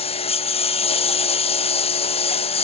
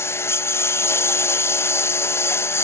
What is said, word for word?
(no speech)